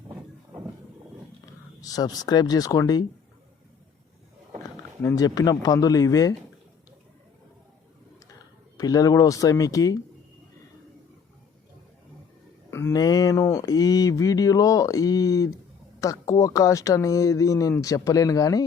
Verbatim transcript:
Subscribe చేసుకోండి. నేను చెప్పిన పందులు ఇవే. పిల్లలు కూడా వస్తాయి మీకు. నేను ఈ వీడియోలో ఈ తక్కువ కాస్ట్ అనేది నేను చెప్పలేను, కానీ